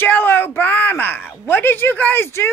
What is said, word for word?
Michelle Obama. What did you guys do